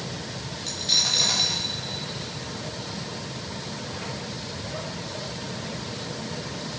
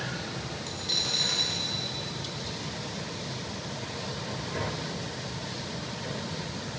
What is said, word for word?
(no speech)